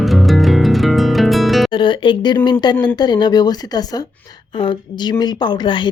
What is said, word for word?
तर एक दीड मिनिटांनंतर आहे ना व्यवस्थित असं जी मिल्क पावडर आहे